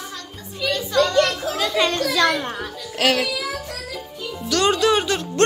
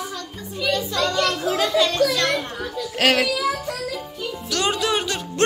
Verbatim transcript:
Burada televizyon var. Evet. Dur dur dur.